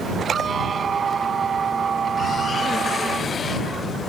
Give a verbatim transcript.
(no speech)